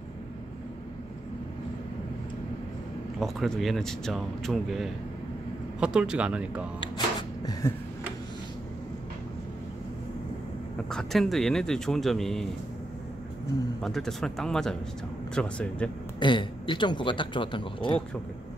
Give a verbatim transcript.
어 그래도 얘는 진짜 좋은 게 헛돌지가 않으니까. 갓핸드 얘네들이 좋은 점이 음. 만들 때 손에 딱 맞아요 진짜. 들어갔어요 이제? 네 일 점 구가 딱 좋았던 것 같아요. 오케이 오케이.